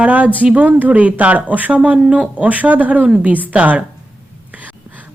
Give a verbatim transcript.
সারা জীবন ধরে তার অসামান্য অসাধারণ বিস্তার